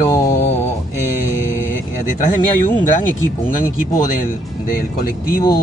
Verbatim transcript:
Pero eh, detrás de mí hay un gran equipo, un gran equipo del, del colectivo